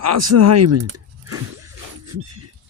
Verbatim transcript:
असं आहे म्हणे.